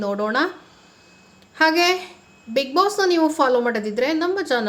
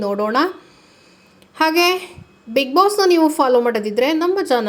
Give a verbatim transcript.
ನೋಡೋಣ. ಹಾಗೆ ಬಿಗ್ ಬಾಸ್ನ ನೀವು ಫಾಲೋ ಮಾಡೋದಿದ್ರೆ ನಮ್ಮ ಚಾನಲ್